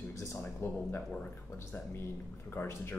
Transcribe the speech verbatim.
to exist on a global network. What does that mean with regards to